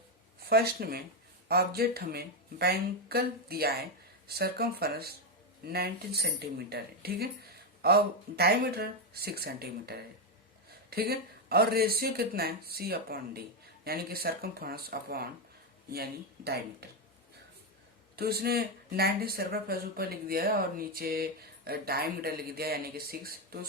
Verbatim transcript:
First में object हमें बैंकल दिया है, सरकमफेरेंस उन्नीस सेंटीमीटर है, ठीक है, और डायमीटर छह सेंटीमीटर है, ठीक है, और रेशियो कितना है, सी अपॉन डी, यानी कि सरकमफेरेंस अपॉन यानी डायमीटर। तो इसने उन्नीस सरकमफेरेंस ऊपर लिख दिया है और नीचे डायमीटर लिख दिया यानी कि सिक्स, तो